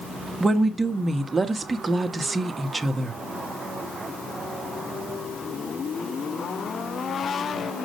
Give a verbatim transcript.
When we do meet, let us be glad to see each other.